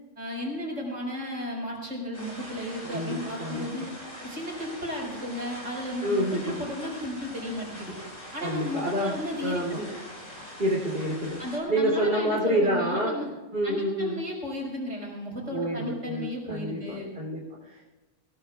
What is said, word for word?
அ என்ன விதமான மாற்றங்கள் முகத்துல இருக்கு அப்படின்னு பார்க்கும்போது, சின்ன பிம்பிளா எடுத்துக்கோங்க. அதுல வந்து ஒரு ம். ஃபில்டர் போட்டோம்னா பிம்பிள் தெரிய மாட்டேங்குது. ஆனா நம்ம கண்டிப்பா. முகத்துல அதான் வந்து அது அ இருக்கு. இருக்குது, இருக்குது. அதோட நீங்க அதனால சொன்ன நான் என்ன மாதிரி சொல்றேன்னா, தான். நம்ம ம், ம், ம். தனித்தன்மையே போயிருதுங்கிறேன். நம்ம முகத்தோட போயிடுது. ம். தனித்தன்மையே போயிருது. கண்டிப்பா, கண்டிப்பா.